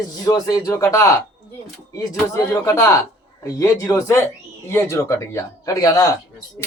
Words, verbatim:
Zero से ये zero कटा, इस जीरो से ये जीरो कटा, ये जीरो से ये जीरो कट गया, कट गया ना।